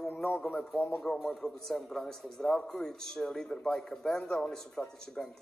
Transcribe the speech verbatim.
U mnogo me pomogao moj producent Branislav Zdravković, lider Bajka benda, oni su prateći bend